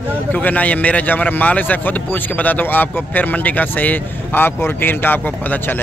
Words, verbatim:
क्योंकि ना ये मेरे जानवर, मालिक से खुद पूछ के बताता हूँ आपको, फिर मंडी का सही आपको रूटीन का आपको पता चले।